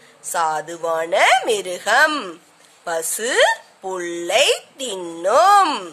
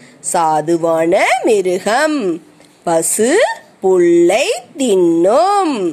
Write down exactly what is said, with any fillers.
சாதுவான மிருகம். பசு புல்லை தின்னும்.